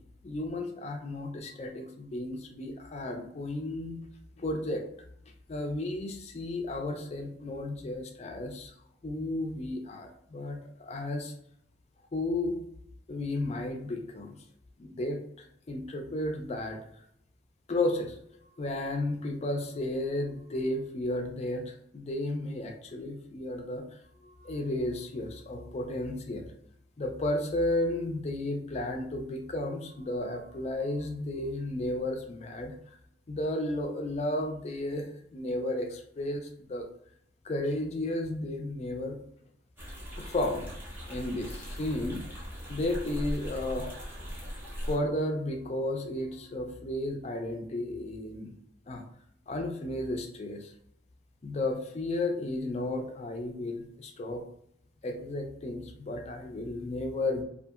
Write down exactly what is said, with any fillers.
Humans are not static beings, we are going project. Uh, we see ourselves not just as who we are, but as who we might become. That interpret that process. When people say they fear death, they may actually fear the erasures of potential. The person they plan to become, the applies they never met, the lo- love they never expressed, the courageous they never found. In this scene, there is a further because its a phrase identity in uh, unfinished stress. The fear is not I will stop exacting, but I will never